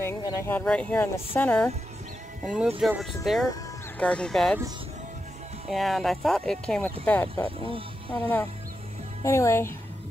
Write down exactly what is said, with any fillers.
that I had right here in the center and moved over to their garden bed, and I thought it came with the bed, but mm, I don't know. Anyway,